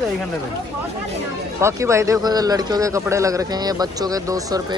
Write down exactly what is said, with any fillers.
बाकी भाई देखो लड़कियों के कपड़े लग रखे हैं, ये बच्चों के दो सौ रुपये